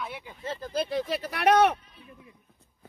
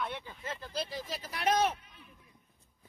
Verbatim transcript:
एक सेक सेक सेक ताड़ो